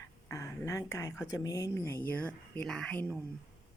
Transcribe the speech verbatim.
ร่างกายเขาจะไม่ได้เหนื่อยเยอะเวลาให้นม